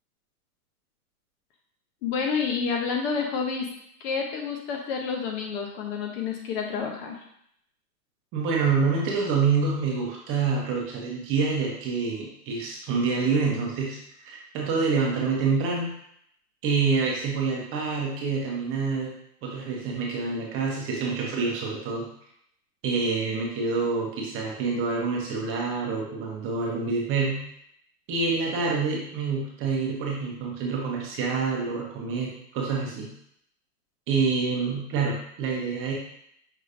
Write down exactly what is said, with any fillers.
Bueno, y y hablando de hobbies, ¿qué te gusta hacer los domingos cuando no tienes que ir a trabajar? Bueno, normalmente los domingos me gusta aprovechar el día, ya que es un día libre, entonces trato de levantarme temprano. Eh, a veces voy al parque a caminar, otras veces me quedo en la casa, si hace mucho frío sobre todo. Eh, me quedo quizás viendo algo en el celular o jugando algún videojuego. Y en la tarde me gusta ir, por ejemplo, a un centro comercial o a comer, cosas así. Em, claro, la idea